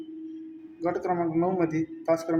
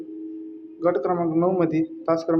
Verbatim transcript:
गट क्रमांक नऊ मध्ये तास क्रमांक